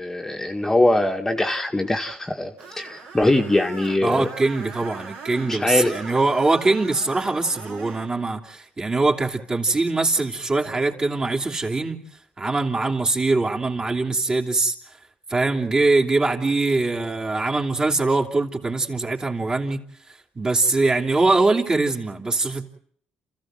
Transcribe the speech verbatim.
ان هو نجح نجاح آه، رهيب يعني. اه آه، الكينج طبعا الكينج، مش بس عارف. يعني هو هو كينج الصراحة، بس في الغنى انا مع، يعني هو كان في التمثيل مثل في شوية حاجات كده مع يوسف شاهين، عمل معاه المصير وعمل معاه اليوم السادس، فاهم؟ جه جه بعديه آه، عمل مسلسل هو بطولته كان اسمه ساعتها المغني. بس يعني هو هو ليه كاريزما، بس في